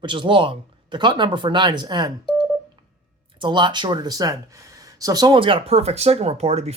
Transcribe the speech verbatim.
which is long. The cut number for nine is N. It's a lot shorter to send. So if someone's got a perfect signal report, it'd be